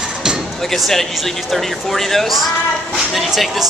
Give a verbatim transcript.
Like I said, I usually do thirty or forty of those. Then you take this